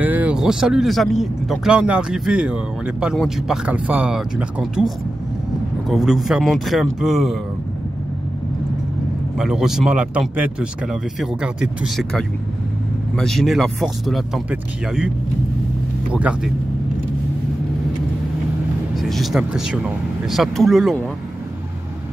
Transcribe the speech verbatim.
Euh, Re-salut les amis, donc là on est arrivé, euh, on n'est pas loin du parc Alpha du Mercantour. Donc on voulait vous faire montrer un peu, euh, malheureusement la tempête, ce qu'elle avait fait. Regardez tous ces cailloux. Imaginez la force de la tempête qu'il y a eu. Regardez. C'est juste impressionnant. Et ça tout le long. Hein.